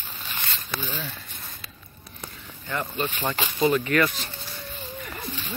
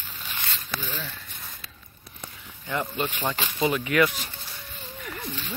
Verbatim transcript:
Look at there. Yep, looks like it's full of gifts.